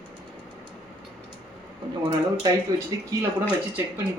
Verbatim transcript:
கொஞ்சம் ஓரளவு டைட் வச்சுட்டு கீழே கூட வச்சு செக் பண்ணி